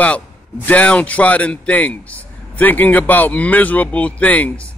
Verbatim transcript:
about downtrodden things, thinking about miserable things.